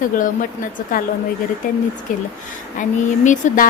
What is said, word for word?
सगळं मटणाचं कालवण वगैरे त्यांनीच केलं आणि मी सुद्धा